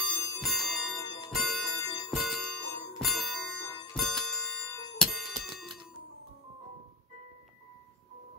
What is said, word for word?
(no speech)